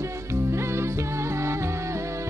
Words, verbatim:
(no speech)